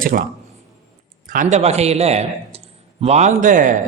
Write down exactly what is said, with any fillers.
வச்சுக்கலாம். அந்த வகையில் வாழ்ந்த